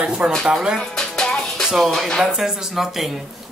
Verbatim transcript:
for my tablet. So in that sense, there's nothing